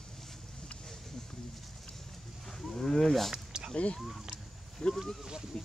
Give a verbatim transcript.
Ừ dạ. Đấy.